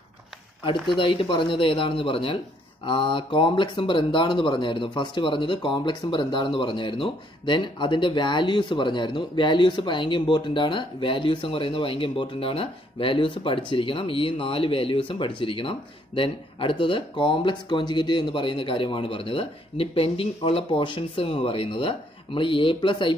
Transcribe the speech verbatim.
അടുത്തതായിട്ട് പറഞ്ഞത് ഏതാണെന്ന് പറഞ്ഞാൽ കോംപ്ലക്സ് നമ്പർ എന്താണെന്ന് പറഞ്ഞായിരുന്നു. ഫസ്റ്റ് പറഞ്ഞത് കോംപ്ലക്സ് നമ്പർ എന്താണെന്ന് പറഞ്ഞായിരുന്നു. ദെൻ അതിന്റെ വാല്യൂസ് പറഞ്ഞായിരുന്നു. വാല്യൂസ് ഭയങ്കര ഇമ്പോർട്ടന്റ് ആണ്. വാല്യൂസ് എന്ന് പറയുന്നത് ഭയങ്കര ഇമ്പോർട്ടന്റ് ആണ്. വാല്യൂസ് പഠിച്ചിരിക്കണം. ഈ നാല് വാല്യൂസും പഠിച്ചിരിക്കണം. ദെൻ അടുത്തത് കോംപ്ലക്സ് കോൺജുഗേറ്റ് എന്ന് പറയുന്ന കാര്യമാണ് പറഞ്ഞത്. ഇനി പെൻഡിങ് ഉള്ള പോർഷൻസ് എന്ന് പറയുന്നത് നമ്മൾ എ പ്ലസ് ഐ